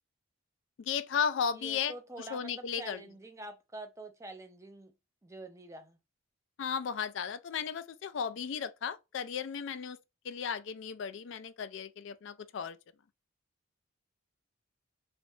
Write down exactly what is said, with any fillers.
ये था हॉबी ये है, तो खुश थोड़ा होने मतलब के लिए कर दूँ। चैलेंजिंग आपका तो चैलेंजिंग जर्नी रहा। हाँ, बहुत ज़्यादा, तो मैंने बस उसे हॉबी ही रखा, करियर में मैंने उसके लिए आगे नहीं बढ़ी, मैंने करियर के लिए अपना कुछ और चुना।